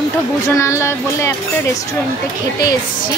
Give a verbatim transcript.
বৈকুণ্ঠ ভোজনালয় বলে একটা রেস্টুরেন্টে খেতে এসেছি।